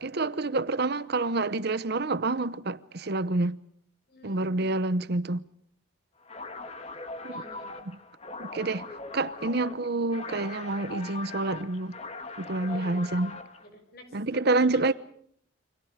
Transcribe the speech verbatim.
Itu aku juga pertama kalau nggak dijelasin orang nggak paham aku, Kak, isi lagunya, yang baru dia launching itu. Mhm. Oke deh, Kak, ini aku kayaknya mau izin sholat dulu, kebetulan udah adzan. Ya udah, next Nanti kita lanjut lag